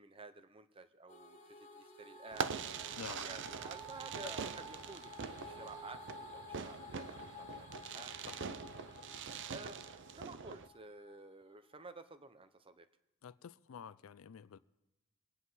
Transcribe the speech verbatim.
من هذا المنتج أو تجد يشتري الآن نعم فهذا قد يقود في الصراعات كما قلت. فماذا تظن أنت صديقي؟ أتفق معك يعني مية بالمية.